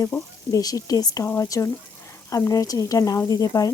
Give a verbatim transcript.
দেবো বেশি টেস্ট হওয়ার জন্য, আপনারা চিনিটা নাও দিতে পারেন।